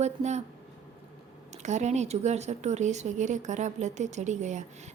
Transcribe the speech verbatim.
ના કારણે જુગાર સટ્ટો રેસ વગેરે ખરાબ લતે ચડી ગયા.